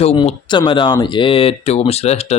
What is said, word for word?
ഏറ്റവും ഉത്തമരാണ്, ഏറ്റവും ശ്രേഷ്ഠ